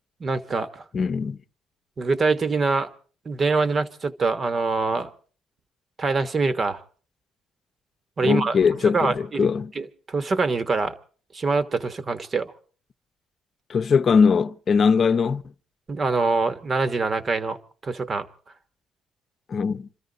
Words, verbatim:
なんか、うん。具体的な電話じゃなくて、ちょっと、あのー対談してみるか。俺今、OK。図書ちょっとじゃあ行く、館いる、図書館にいるから、暇だったら図書館来てよ。図書館の、え、何階の？あのー、ななじゅうななかいの図書館。うん。